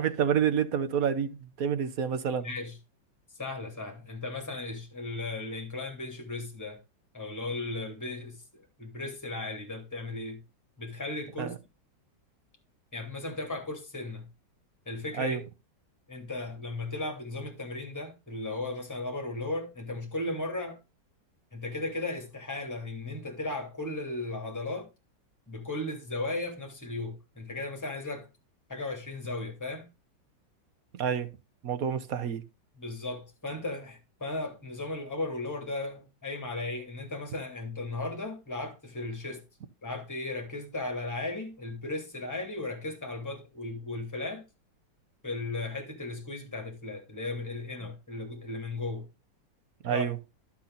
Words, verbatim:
التمارين اللي انت بتقولها دي بتعمل ازاي مثلا؟ ماشي. سهلة سهلة. انت مثلا ايش الانكلاين بنش بريس ده، او اللي هو البنش البريس العالي ده، بتعمل ايه؟ بتخلي الكرسي، يعني مثلا بترفع الكرسي سنة. الفكرة ايه؟ ايوه. انت لما تلعب بنظام التمرين ده اللي هو مثلا الابر واللور، انت مش كل مرة، انت كده كده استحالة ان انت تلعب كل العضلات بكل الزوايا في نفس اليوم. انت كده مثلا عايز لك حاجة وعشرين زاوية، فاهم؟ ايوه، موضوع مستحيل. بالظبط. فانت فنظام الابر واللور ده قايم على ايه؟ ان انت مثلا انت النهارده لعبت في الشيست، لعبت ايه؟ ركزت على العالي، البريس العالي، وركزت على البط وال- والفلات في ال- حته السكويز بتاعت الفلات اللي هي من الانر اللي اللي من جوه. طيب، ايوه.